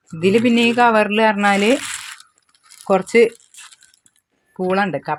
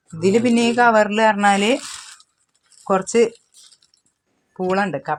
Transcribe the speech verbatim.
ഇതിൽ പിന്നെ ഈ കവറിൽ പറഞ്ഞാൽ കുറച്ച് പൂളുണ്ട്.